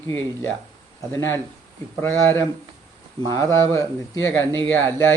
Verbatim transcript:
ക്കുകയില്ല. അതിനാൽ ഇപ്രകാരം മാതാവ് നിത്യകന്യക അല്ല